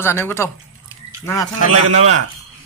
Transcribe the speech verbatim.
जानायाव गोथाव नाङा थांलायगोन नामा